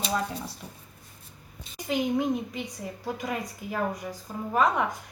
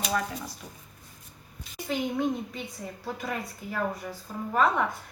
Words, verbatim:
формувати наступну. Свої міні-піци по-турецьки я вже сформувала.